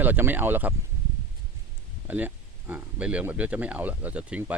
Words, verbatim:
เราจะไม่เอาแล้วครับอันนี้อ่าใบเหลืองแบบนี้จะไม่เอาแล้วเราจะทิ้งไป